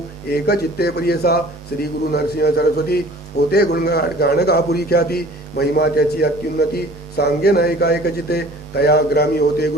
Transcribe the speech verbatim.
एक चित्ते प्रियसा श्री गुरु नरसिंह सरस्वती होते गुणगान गान गापुरी ख्याती महिमा त्याची अत्युन्नती सांगे न एका एक चित्ते तया ग्रामी होते